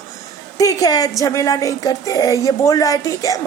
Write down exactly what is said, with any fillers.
ठीक है, झमेला नहीं करते हैं, ये बोल रहा है ठीक है,